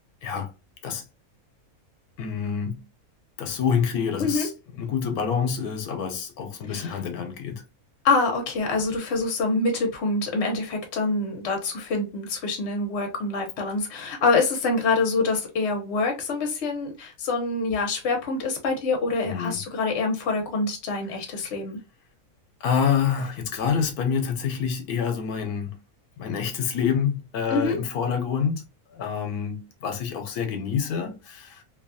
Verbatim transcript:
Ja, das hm, das so hinkriege, dass Mhm. es 'ne gute Balance ist, aber es auch so 'n bisschen Hand in Hand geht. Ah, okay, also du versuchst so 'n Mittelpunkt im Endeffekt dann da zu finden zwischen den Work und Life Balance. Aber ist es denn grade so, dass eher Work so 'n bisschen so 'n, ja, Schwerpunkt ist bei dir oder, äh, hast du Mhm. grade eher im Vordergrund dein echtes Leben? Ah, jetzt grade ist bei mir tatsächlich eher so mein mein echtes Leben, äh, Mhm. im Vordergrund, ähm, was ich auch sehr genieße.